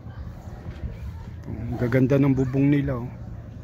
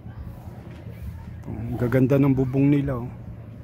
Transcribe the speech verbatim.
Gaganda ng bubong nila, oh.